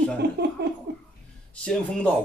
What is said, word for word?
先锋道。